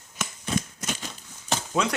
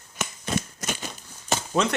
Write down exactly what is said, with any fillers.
One thing